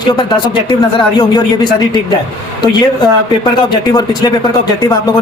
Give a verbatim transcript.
के ऊपर दस ऑब्जेक्टिव नजर आ रही होंगी और ये भी सारी टिक्ड है। तो ये पेपर का ऑब्जेक्टिव और पिछले पेपर का ऑब्जेक्टिव आप लोगों